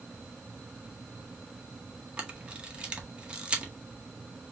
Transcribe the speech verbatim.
(no speech)